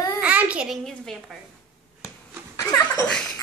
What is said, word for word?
I'm kidding, he's a vampire.